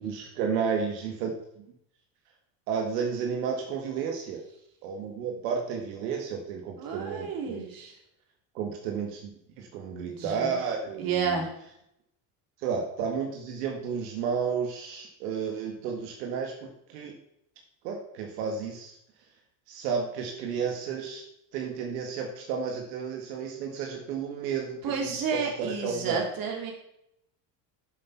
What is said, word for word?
dos canais infantis, há desenhos animados com violência, ou uma boa parte tem violência, ou tem comportamentos, comportamentos negativos, como gritar, yeah. sei lá, há muitos exemplos maus uh, em todos os canais, porque, claro, quem faz isso sabe que as crianças têm tendência a prestar mais atenção a isso, nem que seja pelo medo. Pois é, exatamente.